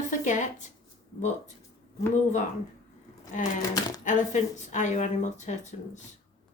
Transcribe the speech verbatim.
forget, but move on. Um, elephants are your animal totems.